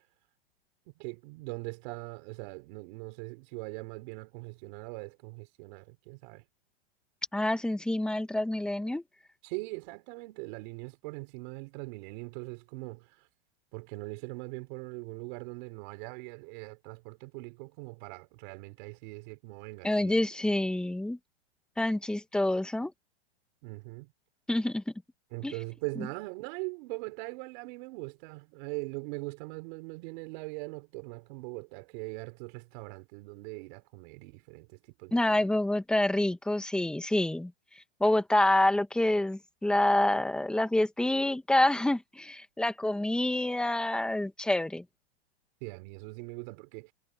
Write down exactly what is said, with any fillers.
que dónde está, o sea, no, no sé si vaya más bien a congestionar o a descongestionar, quién sabe. Ah, es encima del Transmilenio. Sí, exactamente, la línea es por encima del Transmilenio, entonces como, ¿por qué no lo hicieron más bien por algún lugar donde no haya vía- eh, transporte público como para realmente ahí sí decir como venga, sí? Oye, sí, tan chistoso. Ujú. Entonces, pues nada, no, en Bogotá igual a mí me gusta. Eh, lo que me gusta más, más, más bien es la vida nocturna acá en Bogotá, que hay hartos restaurantes donde ir a comer y diferentes tipos de Ay, comida. Bogotá rico, sí, sí. Bogotá, lo que es la, la fiestica, la comida, chévere. Sí, a mí eso sí me gusta porque